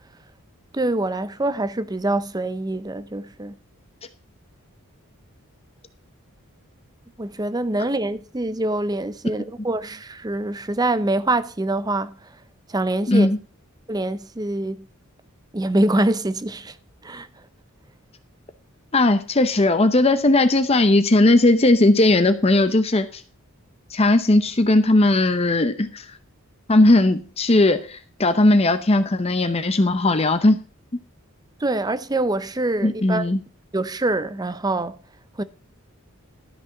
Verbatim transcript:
对于我来说还是比较随意的，就是我觉得能联系就联系，如果是实在没话题的话，想联系也行嗯。不联系也没关系，其实。哎，确实，我觉得现在就算以前那些渐行渐远的朋友，就是强行去跟他们，他们去找他们聊天，可能也没什么好聊的。对，而且我是一般嗯嗯有事，然后。会。